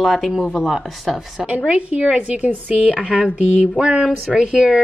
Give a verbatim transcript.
a lot, they move a lot of stuff. So, and right here, as you can see, I have the worms right here.